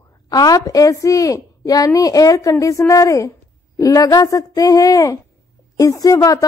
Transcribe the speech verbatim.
आप एसी यानी air conditioner लगा सकते हैं। इससे वातावरण